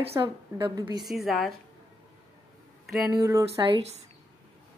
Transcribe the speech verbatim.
Types of W B Cs are granulocytes,